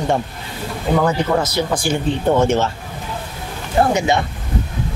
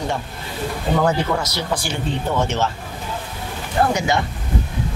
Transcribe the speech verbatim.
May mga dekorasyon pa sila dito, oh, di ba? Ang ganda.